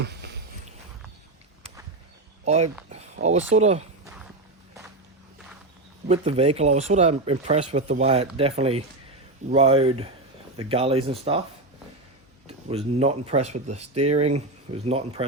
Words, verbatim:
I, I was sort of, with the vehicle, I was sort of impressed with the way it definitely rode the gullies and stuff. Was not impressed with the steering, was not impressed